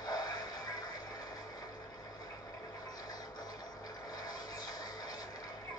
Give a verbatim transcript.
(no speech)